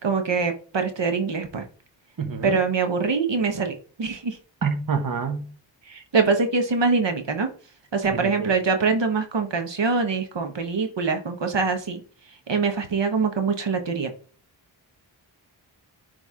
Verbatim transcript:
como que para estudiar inglés, pues. Ujú. Pero me aburrí y me salí. Ajá. Lo que pasa es que yo soy más dinámica, ¿no? O sea, por ejemplo, Sí. yo aprendo más con canciones, con películas, con cosas así. Eh, me fastidia como que mucho la teoría.